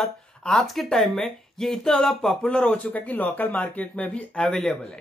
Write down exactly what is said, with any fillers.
आज के टाइम में ये इतना ज्यादा पॉपुलर हो चुका है कि लोकल मार्केट में भी अवेलेबल है।